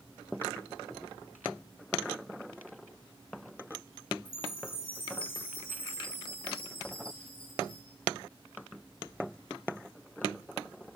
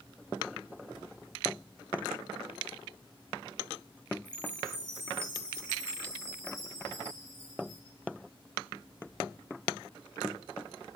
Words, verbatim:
(no speech)